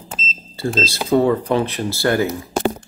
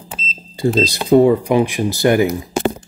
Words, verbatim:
to this four function setting.